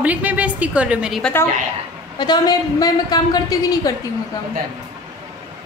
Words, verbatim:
Public में बेइज्जती कर रहे हो मेरी। बताओ बताओ मैं मैं मैं काम करती हूँ कि नहीं करती हूँ मैं काम?